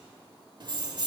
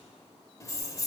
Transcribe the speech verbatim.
(no speech)